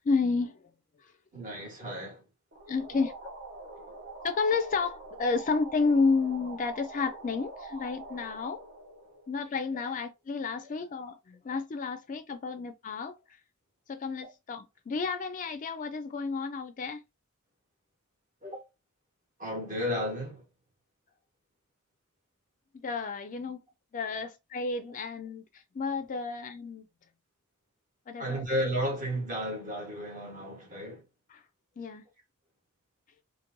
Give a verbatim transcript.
Hi. Nice. Hi. Okay. So come let's talk uh, something that is happening right now. Not right now, actually last week or last to last week about Nepal. So come let's talk. Do you have any idea what is going on out there? Out there, Alvin. The you know the strain and murder and I mean, whatever. there are a lot of things that, that are going on out, right? Yeah.